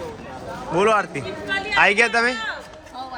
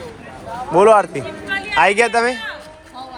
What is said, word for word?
બોલો આરતી, આવી ગયા તમે?